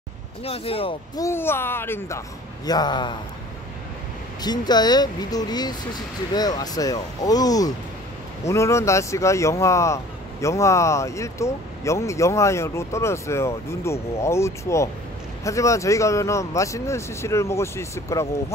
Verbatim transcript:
안녕하세요, 뿌알입니다. 이야, 긴자의 미도리 스시집에 왔어요. 어우, 오늘은 날씨가 영하 영하 일 도? 영, 영하로 떨어졌어요. 눈도 오고 어우 추워. 하지만 저희 가면은 맛있는 스시를 먹을 수 있을 거라고